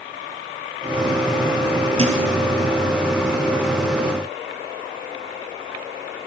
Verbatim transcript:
(no speech)